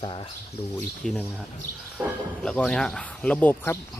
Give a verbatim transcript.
ดูอีกทีหนึ่งนะฮะแล้วก็นี่ฮะระบบครับ